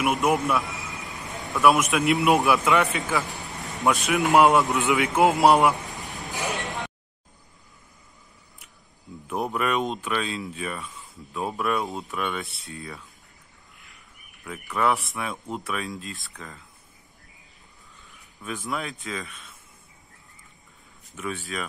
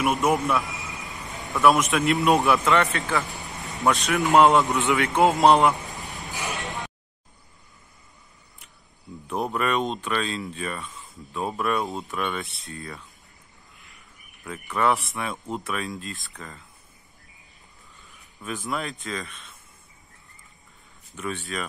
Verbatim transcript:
Удобно, потому что немного трафика, машин мало, грузовиков мало. Доброе утро, Индия. Доброе утро, Россия. Прекрасное утро индийское. Вы знаете, друзья,